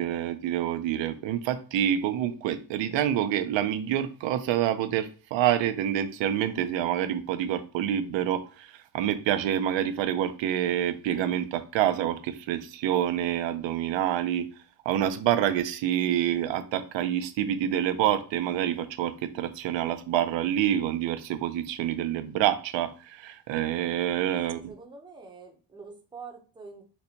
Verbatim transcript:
eh, ti devo dire. Infatti, comunque, ritengo che la miglior cosa da poter fare tendenzialmente sia magari un po' di corpo libero. A me piace magari fare qualche piegamento a casa, qualche flessione, addominali. Ho una sbarra che si attacca agli stipiti delle porte, magari faccio qualche trazione alla sbarra lì con diverse posizioni delle braccia. Sì, Eh, secondo me lo sport in